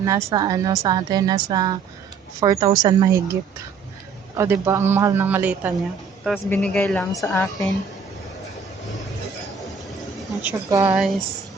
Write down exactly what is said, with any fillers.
Nasa ano sa atin, nasa four thousand mahigit. O diba, ang mahal ng malita niya. Tapos binigay lang sa akin. At siya guys.